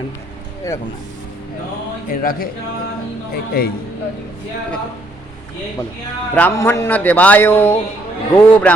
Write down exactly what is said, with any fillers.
এরকম না রাখে এই ব্রাহ্মণ্য দেবায় গো